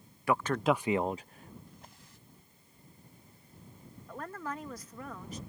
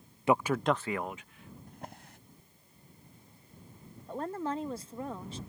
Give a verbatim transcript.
Doctor Duffield. But when the money was thrown...